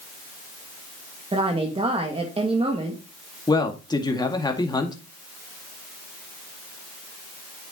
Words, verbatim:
But I may die at any moment. Well, did you have a happy hunt?